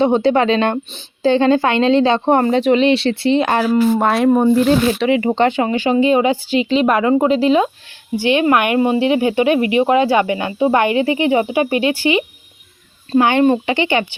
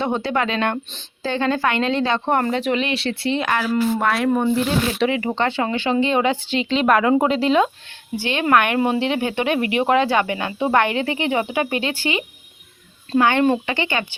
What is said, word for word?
তো হতে পারে না। তো এখানে ফাইনালি দেখো আমরা চলে এসেছি। আর মায়ের মন্দিরে ভেতরে ঢোকার সঙ্গে সঙ্গে ওরা স্ট্রিক্টলি বারণ করে দিল যে মায়ের মন্দিরে ভেতরে ভিডিও করা যাবে না। তো বাইরে থেকে যতটা পেরেছি মায়ের মুখটাকে ক্যাপচার